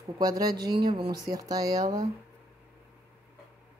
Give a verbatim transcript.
Ficou quadradinha, vamos acertar ela.